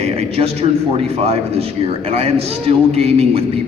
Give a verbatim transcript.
I just turned forty-five this year, and I am still gaming with people